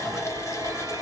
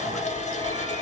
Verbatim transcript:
(no speech)